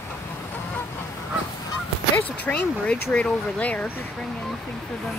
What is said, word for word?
There's a train bridge right over there. Did you bring anything for them?